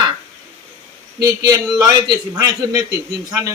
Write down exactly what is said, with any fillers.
มีเกณฑ์ร้อยเจ็ดสิบห้าขึ้นได้ติดทีมชาติ